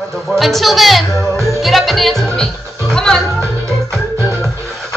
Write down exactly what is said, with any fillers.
Until then, get up and dance with me. Come on.